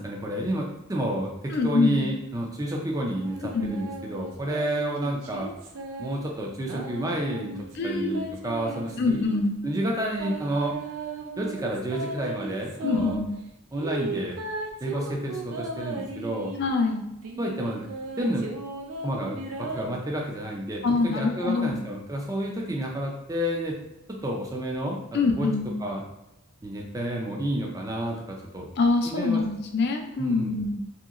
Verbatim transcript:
かね、これ今でも適当に、うんうん、昼食後に寝ちゃってるんですけど、これをなんかもうちょっと昼食前にとったりとか、その夕方にあのよじからじゅうじくらいまであのオンラインで英語を教えてる仕事をしてるんですけど、はい、そういっても全部コマが枠が埋まってるわけじゃないんで、時々空くわけなんですよ。だからそういう時に計らって、ね、ちょっと遅めのごじとかに寝てもいいのかなとかちょっと。ああ、そうなんですね。うん。